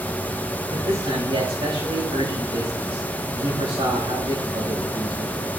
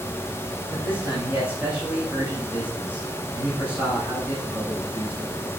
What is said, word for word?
At this time, he had specially urgent business, and he foresaw how difficult it would be to